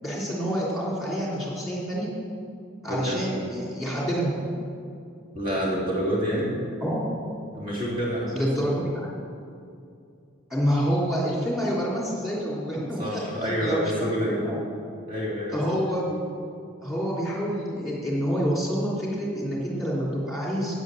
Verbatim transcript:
بحيث إن هو يتعرّف عليها كشخصية تانية علشان ي يحببها. لا للدرجة دي يعني؟ آه. طب ما أشوف ده أنا حاسس للدرجة دي ما هو الفيلم هيبقى رومانسي إزاي لو صح أيوه لو مش حاسس بكده أيوه، أيوه صح. فهو هو بيحاول إن إن هو يوصّل لك فكرة إنّك أنت لمّا بتبقى عايز